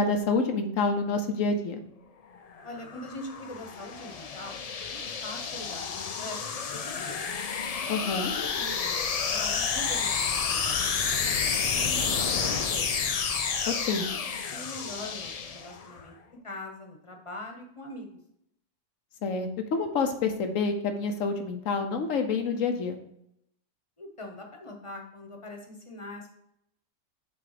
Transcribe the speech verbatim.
da saúde mental no nosso dia a dia? Olha, quando a gente cuida da saúde mental, de fato, a gente deve Aham. ela ajuda a gente a trabalhar Ok. e melhora o relacionamento em casa, no trabalho e com amigos. Certo. Como eu posso perceber que a minha saúde mental não vai bem no dia a dia? Então, dá para notar quando aparecem sinais